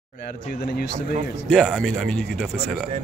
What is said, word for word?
Attitude than it used to be? Yeah, I mean, I mean, you could definitely say that.